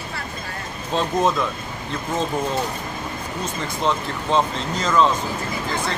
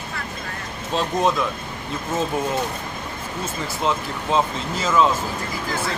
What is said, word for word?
Два года не пробовал вкусных сладких вафлей ни разу.